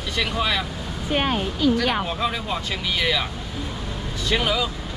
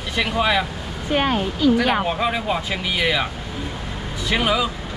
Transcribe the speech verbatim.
一千块啊！现在硬要。这档外口咧花千二的啊，千二。